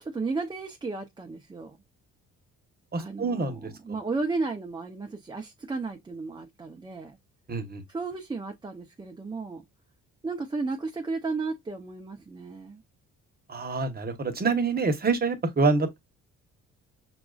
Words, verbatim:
ちょっと苦手意識があったんですよ。あ、あそうなんですの、まか。あ、泳げないのもありますし、足つかないっていうのもあったので、うんうん。恐怖心はあったんですけれども、なんかそれなくしてくれたなって思いますね。ああ、なるほど。ちなみにね、最初はやっぱ不安だっ